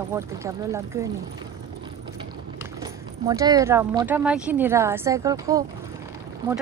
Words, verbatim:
Agorte que hablo la gani. Mota era mota makini ra cycle ko